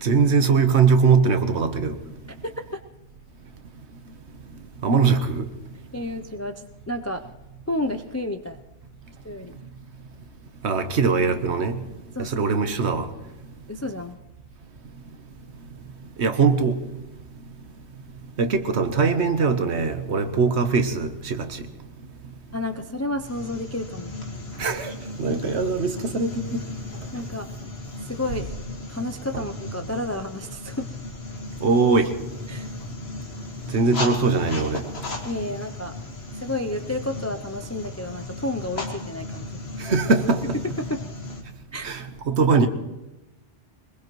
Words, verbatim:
全然そういう感情こもってない言葉だったけど。天の尺。いや違う、なんかトーンが低いみたい、人より。ああ、喜怒哀楽のね。そ, それ俺も一緒だわ。嘘じゃん。いや本当。いや結構多分対面で会うとね、俺ポーカーフェイスしがち。あ、なんかそれは想像できるかも。なんかやだ、見透かされてる。なんかすごい話し方もなんかダラダラ話してそう。おーい、全然楽しそうじゃないね俺。いやいや、なんかすごい言ってることは楽しいんだけど、なんかトーンが追いついてない感じ。言葉に